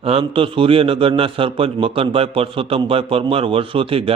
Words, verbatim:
આમ તો સૂર્યનગરના સરપંચ મકનભાઈ પરસોત્તમભાઈ પરમાર વર્ષોથી